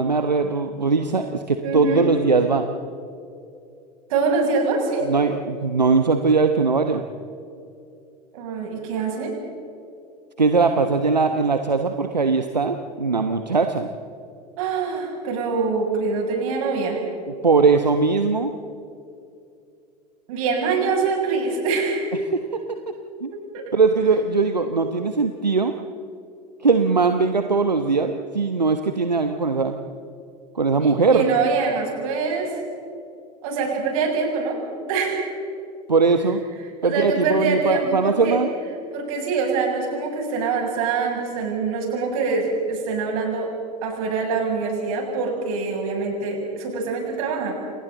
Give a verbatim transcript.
Me da risa es que todos uh-huh. los días va. ¿Todos los días va? Sí. No hay, no hay un santo día que no vaya. Uh, ¿Y qué hace? Es que se la pasa allá en la, en la chaza porque ahí está una muchacha. Ah, pero Chris no tenía novia. Por eso mismo. Bien mañoso Chris. Pero es que yo, yo digo, no tiene sentido que el man venga todos los días si no es que tiene algo con esa, con esa mujer. Y no, y además pues, o sea que perdía tiempo, ¿no? Por eso, perdía o sea, tiempo, tiempo para, para no hacer nada. Porque sí, o sea, no es como que estén avanzando, estén, no es como que estén hablando afuera de la universidad porque obviamente, supuestamente él trabaja.